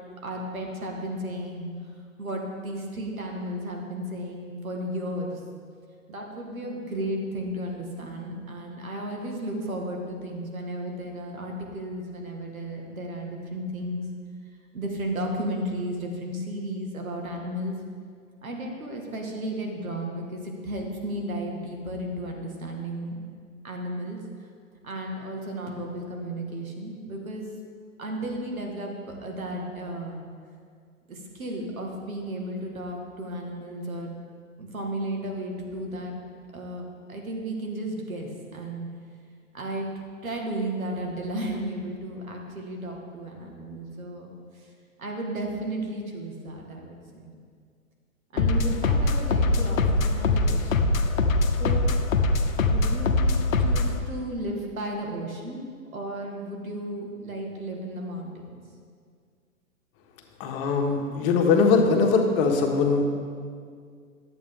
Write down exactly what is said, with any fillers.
our pets have been saying, what the street animals have been saying for years. That would be a great thing to understand. And I always look forward to things whenever there are articles, whenever there, there are different things, different documentaries, different series about animals. I tend to especially get drawn because it helps me dive deeper into understanding animals and also nonverbal communication. Because until we develop uh, that uh, skill of being able to talk to animals or formulate a way to do that, uh, I think we can just guess. And I try doing that until I'm able to actually talk to an animal. So I would definitely choose that, I would say. And before I would like to ask you a question. So, would you choose to live by the ocean or would you like to live in the mountains? Um, you know, whenever whenever uh, someone